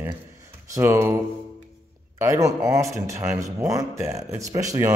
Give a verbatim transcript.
here. So I don't oftentimes want that, especially on